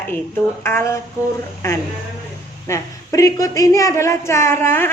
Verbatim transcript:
Itu Al-Quran. Nah, berikut ini adalah cara